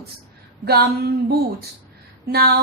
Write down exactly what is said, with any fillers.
Gumboots. Now